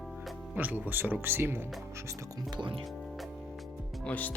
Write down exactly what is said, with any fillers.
Можливо, сорок сім, щось в такому плані. Ось